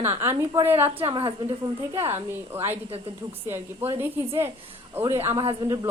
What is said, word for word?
না আমি পরে রাত্রে আমার হাজবেন্ডের ফোন থেকে আমি আইডিটাতে ঢুকছি আর কি, পরে দেখি যে ওরে আমার হাজবেন্ডের